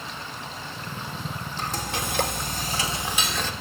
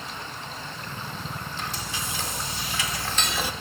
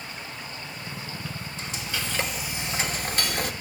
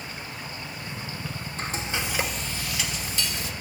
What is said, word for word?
(no speech)